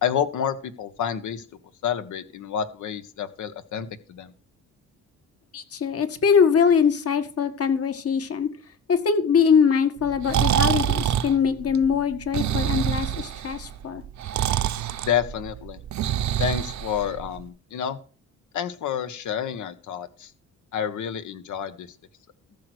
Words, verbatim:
I hope more people find ways to celebrate in what ways that feel authentic to them. Teacher, it's been a really insightful conversation. I think being mindful about the holidays can make them more joyful and less stressful. Definitely. Thanks for um, you know, thanks for sharing your thoughts. I really enjoyed this dis-